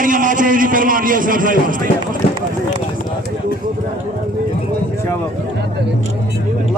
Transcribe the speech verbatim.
मात्र जी पहलवान जी साहब साहब वास्ते चलो